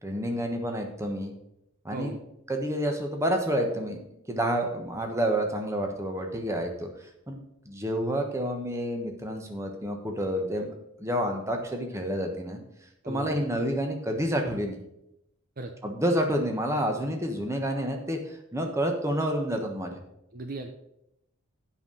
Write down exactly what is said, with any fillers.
Trending गाणी पण ऐकतो मी हो. आणि कधी-कधी असं होतं बऱ्याच वेळा ऐकतो मी, की दहा आठ दहा वेळा चांगलं वाटतं बाबा ठीक आहे ऐकतो. पण जेव्हा केव्हा मी मित्रांसोबत किंवा कुठं ते जेव्हा अंताक्षरी खेळल्या जाते ना, तर हो. मला ही नवी गाणी कधीच आठवली नाही. खरंच. शब्दच आठवत नाही. मला अजूनही ते जुने गाणे आहेत ते नकळत तोंडावर येऊन जातात माझ्या. अगदी, अगदी.